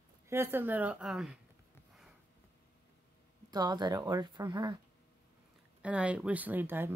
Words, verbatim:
Here's a little um, doll that I ordered from her. And I recently dyed